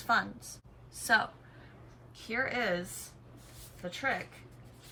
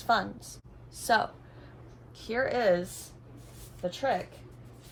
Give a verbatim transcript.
funds. So here is the trick